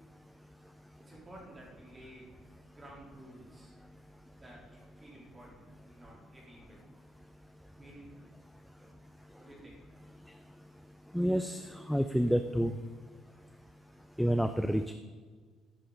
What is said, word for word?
It's important that we lay ground rules that feel important and not heavy with meaning. What do you think? Yes, I feel that too, even after reaching.